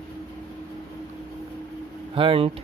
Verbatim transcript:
hunt